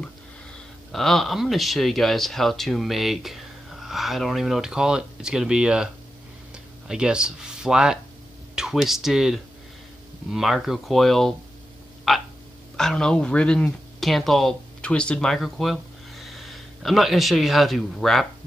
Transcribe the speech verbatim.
Uh, I'm going to show you guys how to make, I don't even know what to call it. It's going to be a, I guess, flat, twisted, microcoil, I, I don't know, ribbon, Kanthal twisted microcoil. I'm not going to show you how to wrap